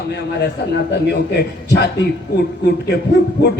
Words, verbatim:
हमें हमारे सनातनियों के छाती कूट कूट के फूट फूट